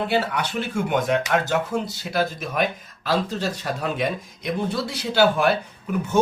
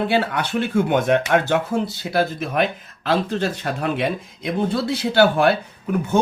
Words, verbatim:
জ্ঞান আসলে খুব মজার, আর যখন সেটা যদি হয় আন্তর্জাতিক সাধারণ জ্ঞান এবং যদি সেটা হয় কোনো